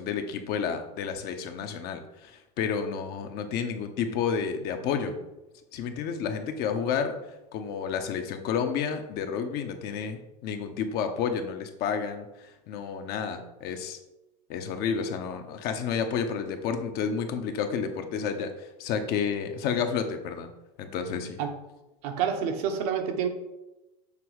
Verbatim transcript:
del equipo de la, de la selección nacional, pero no, no tiene ningún tipo de, de apoyo. ¿Sí me entiendes? La gente que va a jugar como la selección Colombia de rugby no tiene ningún tipo de apoyo, no les pagan, no, nada. Es, es horrible, o sea, no, no- casi no hay apoyo para el deporte, entonces es muy complicado que el deporte salga, saque, salga a flote, perdón. Entonces sí. A- Acá la selección solamente tiene